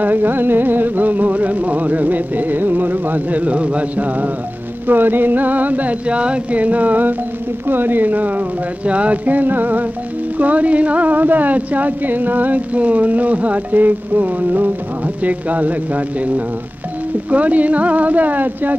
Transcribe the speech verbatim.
গানের ভ্রমর মরমেতে মোর বাঁধলো বাসা করি না বেচা কেনা করি না বেচা কেনা করি না বেচা কেনা কোনো হাটে কোনো হাটে কাল কাটে না করি না বেচা